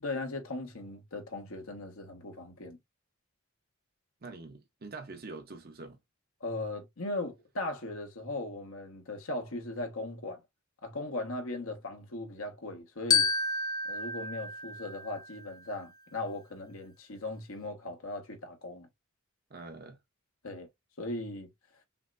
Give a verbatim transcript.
对那些通勤的同学真的是很不方便。那你你大学是有住宿舍吗？呃，因为大学的时候，我们的校区是在公馆啊，公馆那边的房租比较贵，所以呃如果没有宿舍的话，基本上那我可能连期中、期末考都要去打工。呃，对，所以